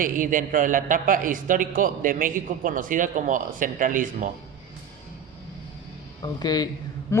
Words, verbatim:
y dentro de la etapa histórico de México conocida como centralismo. Ok.